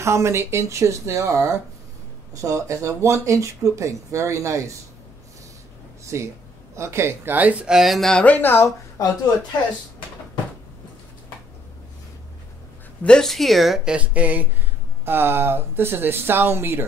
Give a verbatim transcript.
how many inches they are. So it's a one inch grouping. Very nice. See. Okay, guys, and uh, right now I'll do a test. This here is a uh, this is a sound meter.